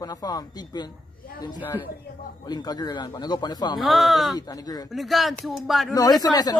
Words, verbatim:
on the farm, big pen. Them style. Link a girl and go up on the farm. No. And the girl. When you gone too bad. No, listen, listen.